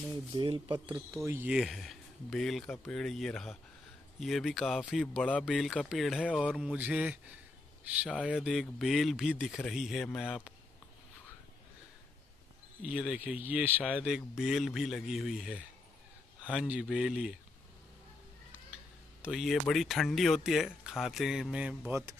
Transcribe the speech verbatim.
बेलपत्र तो ये है, बेल का पेड़ ये रहा, ये भी काफ़ी बड़ा बेल का पेड़ है और मुझे शायद एक बेल भी दिख रही है। मैं आप ये देखिए, ये शायद एक बेल भी लगी हुई है। हाँ जी, बेल ही है। तो ये बड़ी ठंडी होती है, खाते में बहुत